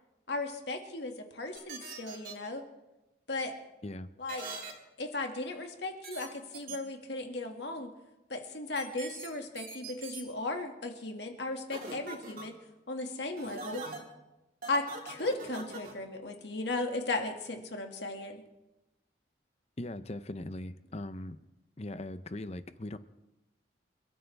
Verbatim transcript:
I respect you as a person still, you know? But, Yeah. like, if I didn't respect you, I could see where we couldn't get along. But since I do still respect you because you are a human, I respect every human on the same level, I could come to agreement with you, you know, if that makes sense what I'm saying. Yeah, definitely. Um, yeah, I agree. Like we don't